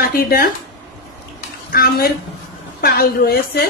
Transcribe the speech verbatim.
বাটিটা আমের পাল রয়েছে।